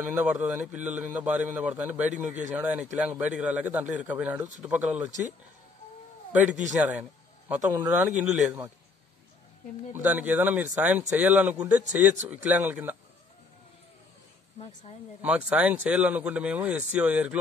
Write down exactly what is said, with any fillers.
మీద పడుతుందని పిల్లల మీద భార్య మీద పడుతుందని బయటికి నూకేసినాడు. ఆయన కిలాంగ బయటికి రాలేక దాంట్లో ఇరుకపోయినాడు. చుట్టుపక్కల వచ్చి బయటికి తీసినారు. ఆయన మొత్తం ఉండడానికి ఇల్లు లేదు మాకు. దానికి ఏదైనా మీరు సాయం చేయాలనుకుంటే చేయొచ్చు. వికలాంగుల కింద మాకు సాయం చేయాలనుకుంటే మేము ఎస్సీ